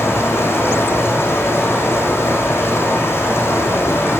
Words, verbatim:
(no speech)